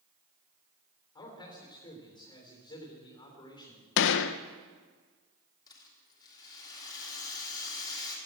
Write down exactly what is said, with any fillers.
Our past experience has exhibited the operation